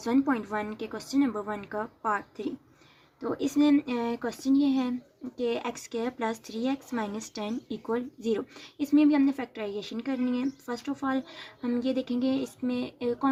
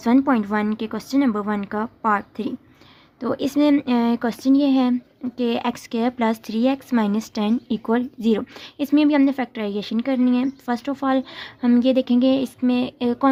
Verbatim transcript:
One point one के question number one का part three. तो इसमें क्वेश्चन ये है कि x square plus three x minus ten equal zero. इसमें भी हमने फैक्टराइजेशन करनी है। फ़र्स्ट ऑफ ऑल हम ये देखेंगे इसमें कौन